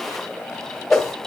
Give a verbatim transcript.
(no speech)